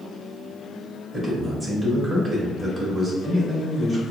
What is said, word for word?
It did not seem to occur to him that there was anything unusual